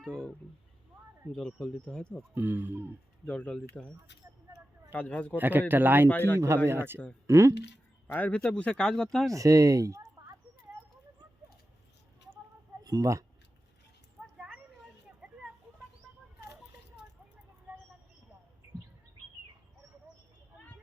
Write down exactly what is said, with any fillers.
তো জল ফল দিতে হয়, তো জল টল দিতে হয়, কাজ ভাজ করতে হয়, এক একটা লাইন কিভাবে আছে হুম পায়ের ভিতরে বসে কাজ করতে হয় না সেই। বাহ